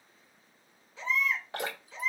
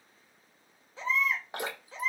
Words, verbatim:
(no speech)